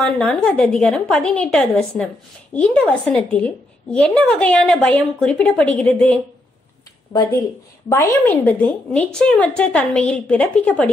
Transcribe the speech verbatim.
நான்காவது அதிகாரம் பதினெட்டாவது வசனம். இந்த வசனத்தில் என்ன வகையான பயம் குறிப்பிடப்படுகிறது? பதில்: பயம் என்பது நிச்சயமற்ற தன்மையில் பிறப்பிக்கப்படுகிறது.